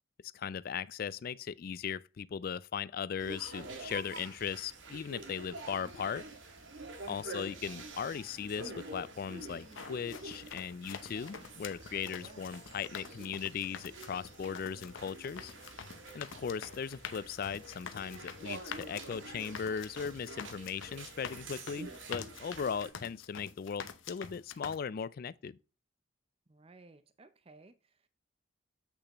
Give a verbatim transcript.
This kind of access makes it easier for people to find others who share their interests, even if they live far apart. Also, you can already see this with platforms like Twitch and YouTube, where creators form tight knit communities that cross borders and cultures. And of course, there's a flip side. Sometimes it leads to echo chambers or misinformation spreading quickly, but overall, it tends to make the world feel a bit smaller and more connected. Right. Okay.